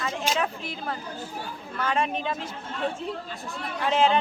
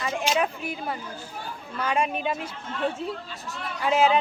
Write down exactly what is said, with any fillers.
আর এরা ফ্রির মানুষ, মারা নিরামিষ ভোজি আর এরা